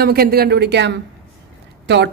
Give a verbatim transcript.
നമുക്ക് എന്ത് കണ്ടുപിടിക്കാം? ടോട്ടൽ